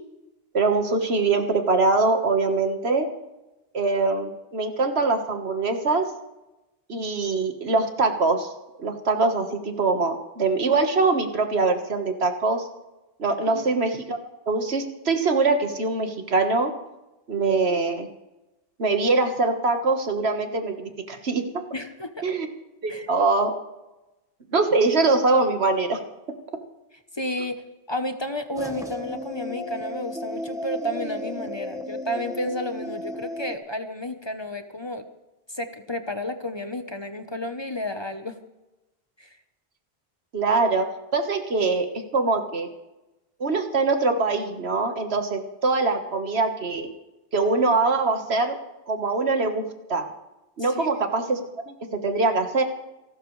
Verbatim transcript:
pero un sushi bien preparado, obviamente. Eh, me encantan las hamburguesas y los tacos, los tacos así tipo como... De, igual yo hago mi propia versión de tacos, no, no soy mexicano, estoy segura que si un mexicano me, me viera hacer tacos seguramente me criticaría. Pero, no sé, yo los hago a mi manera. Sí, a mí también, uy, a mí también la comida mexicana me gusta mucho, pero también a mi manera. Yo también pienso lo mismo. Yo creo que algún mexicano ve cómo se prepara la comida mexicana aquí en Colombia y le da algo. Claro, pasa que es como que uno está en otro país, ¿no? Entonces toda la comida que, que uno haga va a ser como a uno le gusta, no como Sí, capaz se supone que se tendría que hacer.